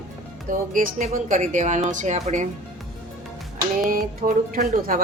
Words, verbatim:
તો ગેસને બંધ કરી દેવાનો છે આપણે અને થોડુંક ઠંડુ થવા